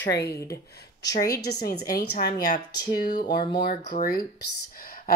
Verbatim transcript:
Trade. Trade just means anytime you have two or more groups